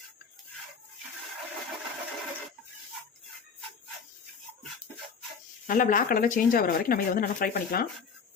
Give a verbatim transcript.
நல்லா பிளாக் கலரில் சேஞ்ச் ஆகிற வரைக்கும் நம்ம இதை வந்து நல்லா ஃப்ரை பண்ணிக்கலாம்.